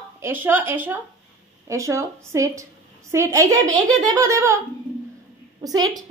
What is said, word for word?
এসো এসো এসো সিট সিট এই যে এই যে দেবো দেবো সিট